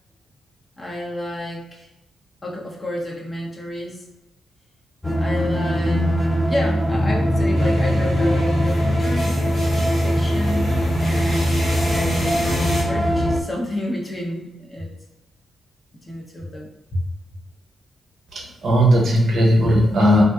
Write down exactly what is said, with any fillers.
I like, of course, documentaries. I like, yeah, I I would say like either fiction, which is something between it, between the two of them. Oh, that's incredible. Uh,